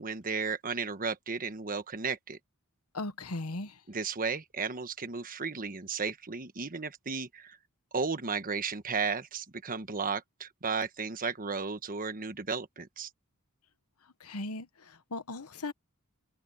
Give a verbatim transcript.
when they're uninterrupted and well connected. Okay. This way, animals can move freely and safely, even if the old migration paths become blocked by things like roads or new developments. Okay. Well, all of that